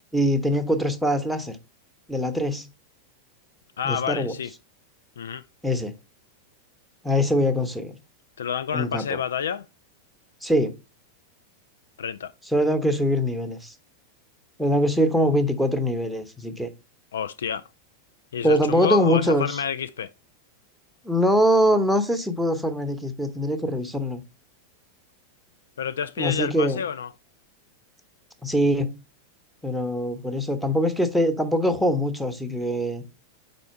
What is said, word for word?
Y tenía cuatro espadas láser, de la tres de Ah, Star vale, sí. Wars. Ujú. Ese, a ese voy a conseguir. ¿Te lo dan con el En pase de capo. batalla? Sí, Renta. solo tengo que subir niveles. Pero tengo que subir como veinticuatro niveles, así que... Hostia. ¿Y eso Pero es tampoco chungo tengo o eso muchos. farmea X P? No, no sé si puedo farmar X P, tendría que revisarlo. ¿Pero te has pillado ya Así el pase que, o no? sí, pero por eso tampoco es que esté, tampoco juego mucho, así que